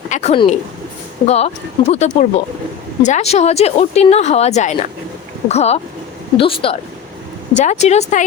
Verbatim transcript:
এখন নেই। গ ভূতপূর্ব, যা সহজে উত্তীর্ণ হওয়া যায় না। ঘ দুস্তর, যা চিরস্থায়ী